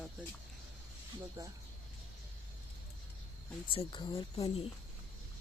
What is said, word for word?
बघा आमचं घर पण आहे